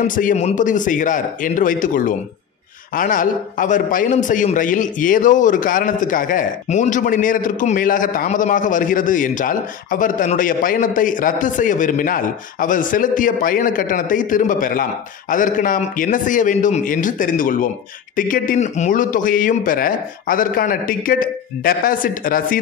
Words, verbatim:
செய்ய முன்பதிவு செய்கிறார் என்று வைத்துக் கொள்வோம். ஆனால் அவர் பயணம் செய்யும் ரயில் ஏதோ ஒரு காரணத்துக்காக மூன்று மணி நேரத்திற்கும் மேலாக தாமதமாக வருகிறது என்றால் அவர் தன்னுடைய பயணத்தை ரத்து செய்ய விரும்பினால் அவர் செலுத்திய பயண கட்டணத்தை திரும்ப பெறலாம். அதற்கு நாம் என்ன செய்ய வேண்டும் என்று தெரிந்து கொள்வோம். டிக்கெட்டின் முழு தொகையையும் பெற அதற்கான டிக்கெட் டெபாசிட் ரசீது